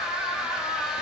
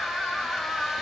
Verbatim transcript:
(no speech)